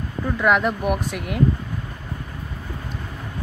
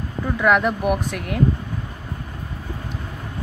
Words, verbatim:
to draw the box again.